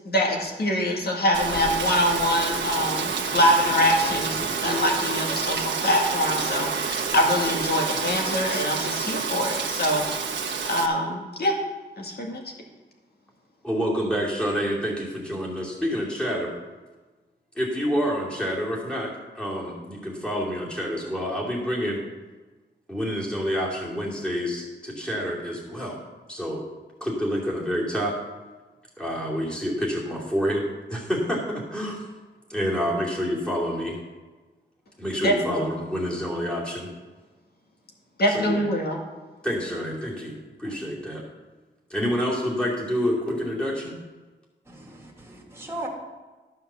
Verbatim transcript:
that experience of having that one-on-one um, live interaction, unlocking another social platform. So I really enjoyed the banter, and I'm just here for it. So um, yeah, that's pretty much it. Well, welcome back, Shawnee, and thank you for joining us. Speaking of Chatter, if you are on Chatter, or if not, um, you can follow me on Chatter as well. I'll be bringing Winning is the Only Option Wednesdays to Chatter as well. So click the link on the very top uh, where you see a picture of my forehead. And uh, make sure you follow me. Make sure Definitely. you follow Winning is the Only Option. Definitely so, will. Thanks, Shawnee. Thank you. Appreciate that. Anyone else would like to do a quick introduction? Sure.